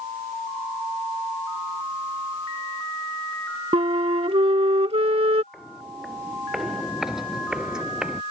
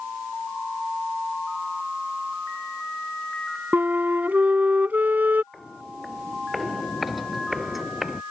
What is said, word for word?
(no speech)